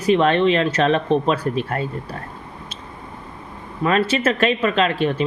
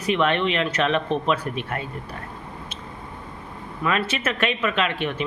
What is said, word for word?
किसी वायुयान चालक को ऊपर से दिखाई देता है। मानचित्र कई प्रकार के होते हैं।